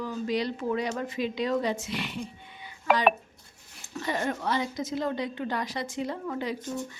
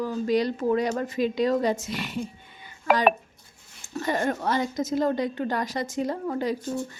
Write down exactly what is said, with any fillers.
Bell পড়ে আবার ফেটেও গেছে। আর আর একটা ছিল, ওটা একটু ডাসা ছিল, ওটা একটু